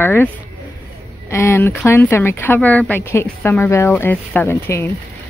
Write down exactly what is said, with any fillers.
And Cleanse and Recover by Kate Somerville is seventeen dollars.